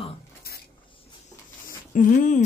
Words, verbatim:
Mm.